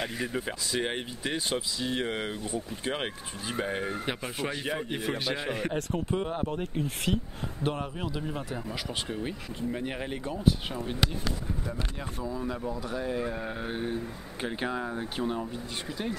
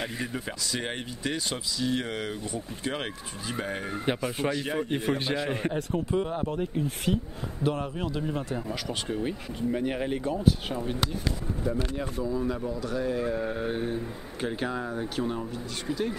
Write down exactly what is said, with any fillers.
à l'idée de le faire. C'est à éviter, sauf si euh, gros coup de cœur et que tu dis bah il n'y a pas le choix, il faut, il faut que j'y aille. Est-ce qu'on peut aborder une fille dans la rue en deux mille vingt et un? Moi je pense que oui, d'une manière élégante, j'ai envie de dire, de la manière dont on aborderait euh, quelqu'un à qui on a envie de discuter.